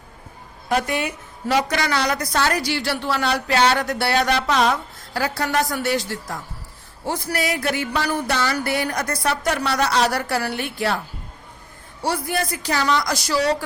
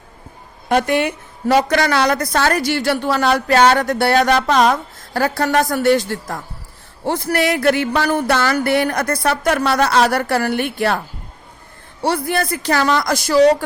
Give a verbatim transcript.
ਅਤੇ ਨੌਕਰਾਂ ਨਾਲ ਅਤੇ ਸਾਰੇ ਜੀਵ ਜੰਤੂਆਂ ਨਾਲ ਪਿਆਰ ਅਤੇ ਦਇਆ ਦਾ ਭਾਵ ਰੱਖਣ ਦਾ ਸੰਦੇਸ਼ ਦਿੱਤਾ। ਉਸ ਨੇ ਗਰੀਬਾਂ ਨੂੰ ਦਾਨ ਦੇਣ ਅਤੇ ਸਭ ਧਰਮਾਂ ਦਾ ਆਦਰ ਕਰਨ ਲਈ ਕਿਹਾ। ਉਸ ਦੀਆਂ ਸਿੱਖਿਆਵਾਂ ਅਸ਼ੋਕ